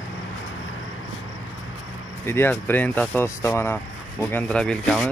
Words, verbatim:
Elias Bryant asosida mana bo'lgan Drabil kamiz